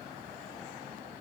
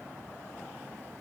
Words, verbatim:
(no speech)